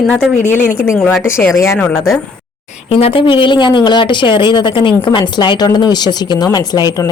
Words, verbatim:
ഇന്നത്തെ വീഡിയോയിൽ എനിക്ക് നിങ്ങളുമായിട്ട് ഷെയർ ചെയ്യാനുള്ളത് ഇന്നത്തെ വീഡിയോയിൽ ഞാൻ നിങ്ങളുമായിട്ട് ഷെയർ ചെയ്തതൊക്കെ നിങ്ങൾക്ക് മനസ്സിലായിട്ടുണ്ടെന്ന് വിശ്വസിക്കുന്നു. മനസ്സിലായിട്ടുണ്ട്